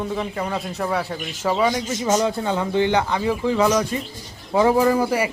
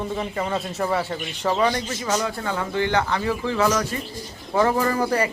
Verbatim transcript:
বন্ধুগণ কেমন আছেন সবাই? আশা করি সবাই অনেক বেশি ভালো আছেন। আলহামদুলিল্লাহ আমিও খুবই ভালো আছি। বরাবরের মতো এক